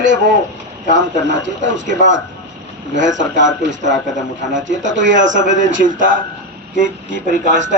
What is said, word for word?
पहले वो काम करना चाहिए था, उसके बाद जो है सरकार को इस तरह कदम उठाना चाहिए था। तो ये असंवेदनशीलता की, की परिकाष्ठा